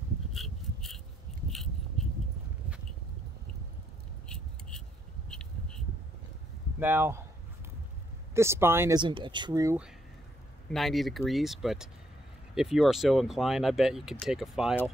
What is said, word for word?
Now, this spine isn't a true ninety degrees, but if you are so inclined, I bet you could take a file